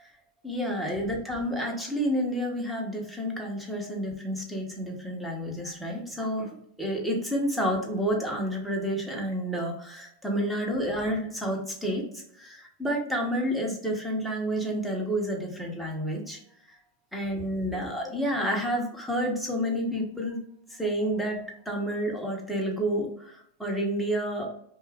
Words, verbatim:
Yeah, the thumb actually in India we have different cultures and different states and different languages, right? So i- it's in South, both Andhra Pradesh and uh, Tamil Nadu are South states, but Tamil is different language and Telugu is a different language. And uh, yeah, I have heard so many people saying that Tamil or Telugu or India